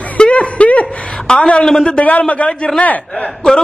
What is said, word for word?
aanaalna mandi dagaal ma kala jirnaa